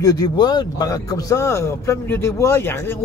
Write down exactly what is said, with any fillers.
milieu des bois, une baraque comme ça, en plein milieu des bois, il n'y a rien.